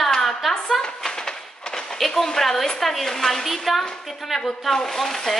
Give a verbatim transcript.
A casa he comprado esta guirnaldita, que esta me ha costado once